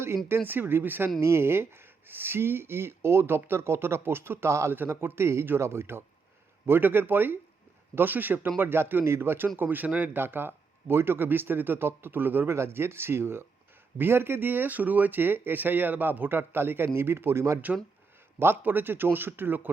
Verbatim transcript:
Intensive revision নিয়ে CEO দপ্তর কতটা প্রস্তুত তা আলোচনা করতে এই জোড়া বৈঠক। বৈঠকের পরেই দশই সেপ্টেম্বর জাতীয় নির্বাচন কমিশনের ডাকা বৈঠকে বিস্তারিত তথ্য তুলে ধরবে রাজ্যের সিইও। বিহারকে দিয়ে শুরু হয়েছে এসআইআর বা ভোটার তালিকায় নিবিড় পরিমার্জন, বাদ পড়েছে চৌষট্টি লক্ষ